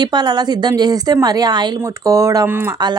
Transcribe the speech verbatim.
దీపాలు అలా సిద్ధం చేసేస్తే మరి ఆయిల్ ముట్టుకోవడం అలా